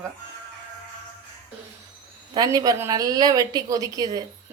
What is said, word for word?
தண்ணி பாருங்கள் நல்லா வெட்டி கொதிக்குது.